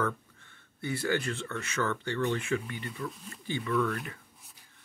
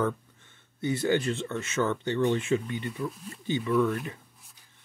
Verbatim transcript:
These edges are sharp. They really should be deburred.